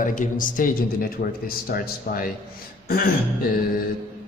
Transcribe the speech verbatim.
At a given stage in the network, this starts by uh,